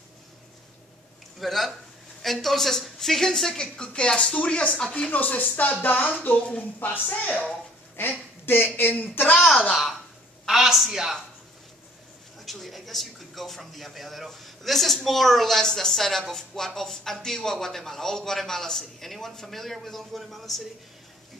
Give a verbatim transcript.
¿verdad? Entonces, fíjense que, que Asturias aquí nos está dando un paseo ¿eh? de entrada hacia... Actually, I guess you could go from the Apeadero. This is more or less the setup of, of Antigua Guatemala, Old Guatemala City. Anyone familiar with Old Guatemala City?